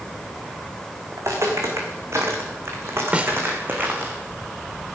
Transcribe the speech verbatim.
(no speech)